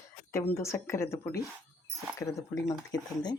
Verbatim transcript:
ಮತ್ತು ಒಂದು ಸಕ್ಕರೆದ ಪುಡಿ ಸಕ್ಕರೆದ ಪುಡಿ ಮಲ್ತ್ಗೆ ತಂದೆ